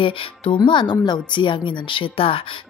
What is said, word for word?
tuma an om lo chiangin an hreta